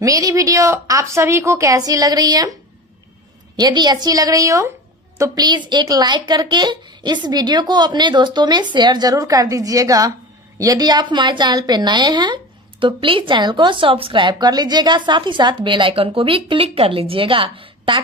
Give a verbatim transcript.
मेरी वीडियो आप सभी को कैसी लग रही है? यदि अच्छी लग रही हो तो प्लीज एक लाइक करके इस वीडियो को अपने दोस्तों में शेयर जरूर कर दीजिएगा। यदि आप हमारे चैनल पे नए हैं तो प्लीज चैनल को सब्सक्राइब कर लीजिएगा, साथ ही साथ बेल आइकन को भी क्लिक कर लीजिएगा